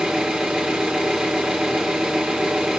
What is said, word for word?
(no speech)